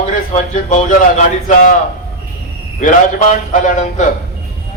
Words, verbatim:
काँग्रेस वंचित बहुजन आघाडीचा विराजमान झाल्यानंतर